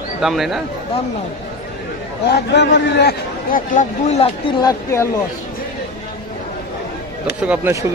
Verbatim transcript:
দাম নাই না? দাম নাই, এক ব্যাপারীর এক লাখ দুই লাখ তিন লাখ টাকা লস। দর্শক আপনার